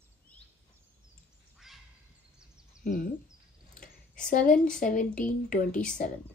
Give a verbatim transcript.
Hmm. seven, seventeen, twenty-seven.